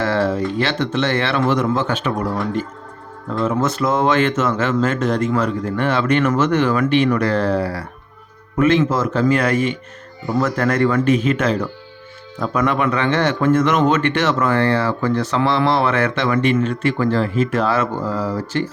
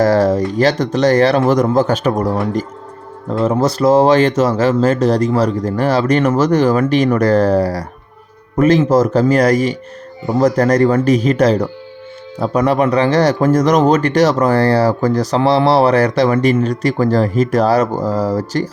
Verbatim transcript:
ஏற்றத்தில் ஏறும்போது ரொம்ப கஷ்டப்படும் வண்டி. ரொம்ப ஸ்லோவாக ஏற்றுவாங்க மேடு அதிகமாக இருக்குதுன்னு. அப்படின்னும்போது வண்டியினுடைய புல்லிங் பவர் கம்மியாகி ரொம்ப திணறி வண்டி ஹீட் ஆகிடும். அப்போ என்ன பண்ணுறாங்க, கொஞ்சம் தூரம் ஓட்டிட்டு அப்புறம் கொஞ்சம் சமமாக வர இடத்த வண்டி நிறுத்தி கொஞ்சம் ஹீட்டு ஆற வச்சு